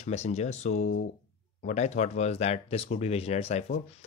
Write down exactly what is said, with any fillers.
messenger. So what I thought was that this could be VasionNet Cypher.